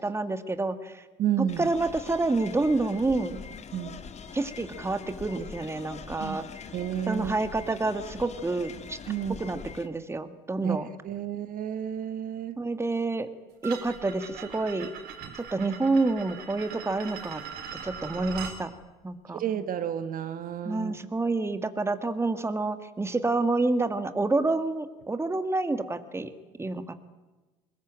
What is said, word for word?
たなんですけど、うん、そこからまたさらにどんどん、うん、景色が変わってくるんですよね。なんか草の生え方がすごく北っぽくなってくるんですよ、どんどん。へそれで良かったです。すごいちょっと日本にもこういうとこあるのかってちょっと思いました。なんか綺麗だろううな。ん、すごいだから多分その西側もいいんだろうな。オロロンオロロンラインとかっていうのか